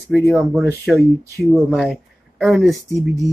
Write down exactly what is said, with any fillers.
This video I'm going to show you two of my Ernest D V Ds.